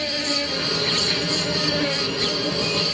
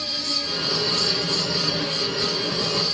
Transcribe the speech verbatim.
(no speech)